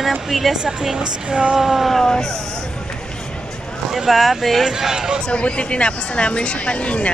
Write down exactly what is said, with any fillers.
Ang pila sa King's Cross. Diba, babe? So, buti tinapos na namin siya kanina.